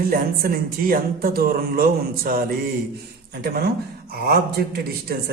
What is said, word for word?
lens నుంచి ఎంత దూరంలో ఉంచాలి అంటే మనం ఆబ్జెక్ట్ డిస్టెన్స్